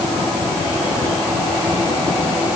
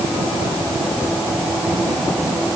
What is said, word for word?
(no speech)